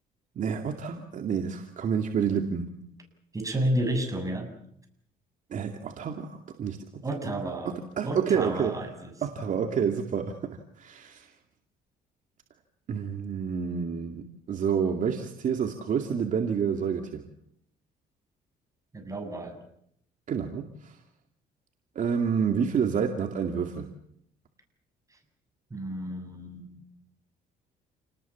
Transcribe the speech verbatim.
Ne, Otter? Ne, das kommt mir nicht über die Lippen. Geht schon in die Richtung, ja? Äh, Ottawa? Nicht Ottawa. Ottawa. Ach, okay, okay. Ottawa heißt es. Ottawa, okay, super. Mm, So, welches Tier ist das größte lebendige Säugetier? Der Blauwal. Genau. Ähm, wie viele Seiten hat ein Würfel? Hm.